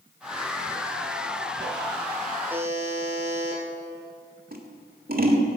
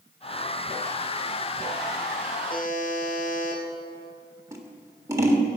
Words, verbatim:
(no speech)